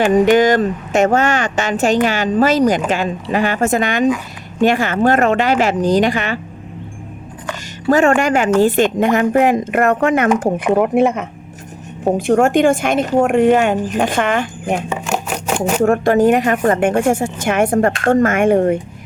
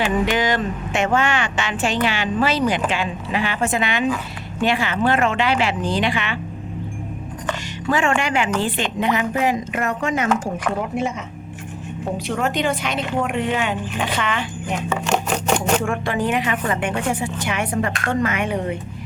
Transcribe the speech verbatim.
เหมือนเดิมแต่ว่าการใช้งานไม่เหมือนกันนะคะเพราะฉะนั้นเนี่ยค่ะเมื่อเราได้แบบนี้นะคะเมื่อเราได้แบบนี้เสร็จนะคะเพื่อนเราก็นำผงชูรสนี่แหละค่ะผงชูรสที่เราใช้ในครัวเรือนนะคะเนี่ยผงชูรสตัวนี้นะคะกุหลาบแดงก็จะใช้สำหรับต้นไม้เลย